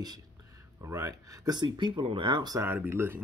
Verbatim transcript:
All right. Because see, people on the outside will be looking.